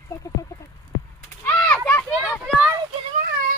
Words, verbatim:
Ah, tapi belum